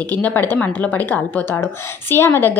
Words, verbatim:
కింద పడితే మంటలో పడి కాలిపోతాడు. సియామ దగ్గర